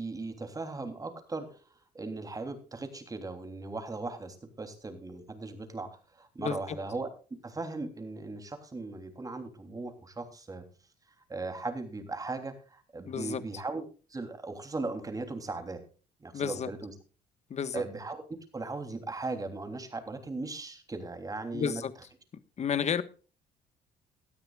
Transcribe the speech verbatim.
ي يتفهم أكتر إن الحياة ما بتتاخدش كده، وإن واحدة، واحدة step by step ما حدش بيطلع مرّة واحدة، بالضبط. هو متفهم إن إن الشخص لمّا بيكون عنده طموح وشخص آآ حابب يبقى حاجة بي بالضبط. بيحاول يبذل وخصوصًا لو إمكانياته مساعداه، يعني خصوصًا لو إمكانياته بالضبط، مس آآ بالضبط. بيحاول يدخل عاوز يبقى حاجة، ما قُلناش حاجة ولكن مش كده، يعني ما بالضبط، اتاخدش م من غير